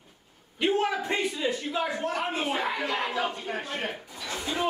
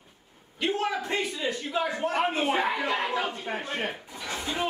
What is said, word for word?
You want a piece of this? You guys want a piece of this? I'm the one that shit. You know